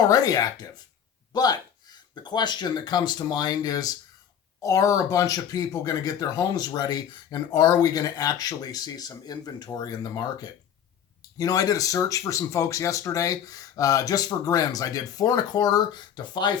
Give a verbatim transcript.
already active. But the question that comes to mind is, are a bunch of people going to get their homes ready, and are we going to actually see some inventory in the market? You know, I did a search for some folks yesterday, uh, just for grins. I did four and a quarter to five